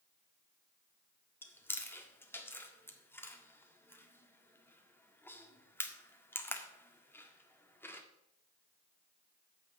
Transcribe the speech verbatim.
(no speech)